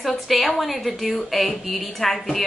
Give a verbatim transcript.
So today I wanted to do a beauty tag video.